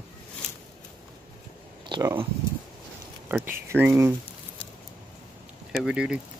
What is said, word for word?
So, extreme heavy duty.